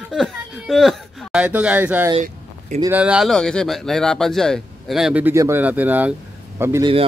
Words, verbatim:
Ah, ito guys ay hindi na nanalo kasi nahirapan siya eh. Eh ngayon bibigyan pa rin natin ng pambili niya